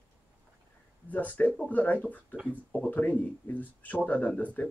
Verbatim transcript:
The step of the right foot is, of training is shorter than the step